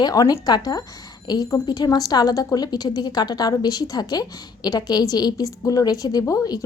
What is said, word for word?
অনেক কাটা, এইরকম পিঠের মাছটা আলাদা করলে পিঠের দিকে কাটাটা আরও বেশি থাকে। এটাকে এই যে এই পিসগুলো রেখে দেবো।